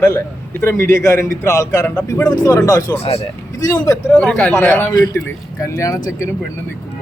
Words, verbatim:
അല്ലേ ഇത്ര മീഡിയക്കാരുണ്ട്, ഇത്ര ആൾക്കാരുണ്ട്, അപ്പൊ ഇവിടെ വെച്ച് പറയേണ്ട ആവശ്യമാണ്. ഇതിനു മുമ്പ് എത്ര കല്യാണ വീട്ടില് കല്യാണ ചെക്കനും പെണ്ണും നിൽക്കും